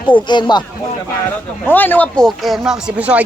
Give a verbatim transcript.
ปลูกเองบ่โอ้ยนึกว่าปลูกเองเนาะสิไปซอย